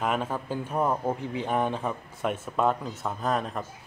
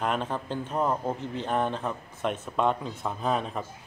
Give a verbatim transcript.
อาร์ นะครับเป็นท่อ โอ พี วี อาร์ นะครับใส่ Spark หนึ่งสามห้านะครับ